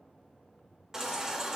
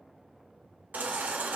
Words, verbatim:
(no speech)